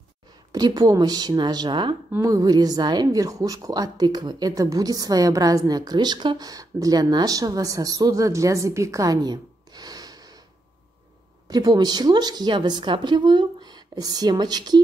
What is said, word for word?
При помощи ножа мы вырезаем верхушку от тыквы. Это будет своеобразная крышка для нашего сосуда для запекания. При помощи ложки я выскабливаю семечки